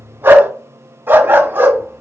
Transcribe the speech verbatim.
(no speech)